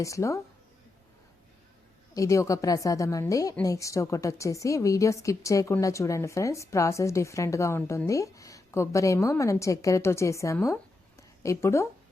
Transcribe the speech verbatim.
ప్లేస్లో ఇది ఒక ప్రసాదం అండి. నెక్స్ట్ ఒకటి వచ్చేసి వీడియో స్కిప్ చేయకుండా చూడండి ఫ్రెండ్స్, ప్రాసెస్ డిఫరెంట్గా ఉంటుంది. కొబ్బరి ఏమో మనం చక్కెరతో చేసాము. ఇప్పుడు